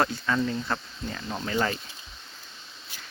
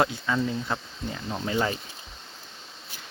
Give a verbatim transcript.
อีกอันนึงครับเนี่ยหน่อไม้ไล่